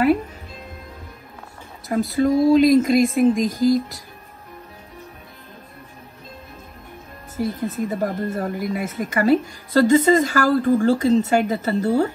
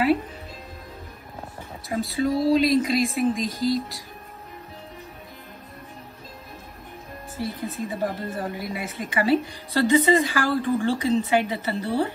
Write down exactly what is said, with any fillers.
So I'm slowly increasing the heat. So you can see the bubbles already nicely coming. So this is how it would look inside the tandoor.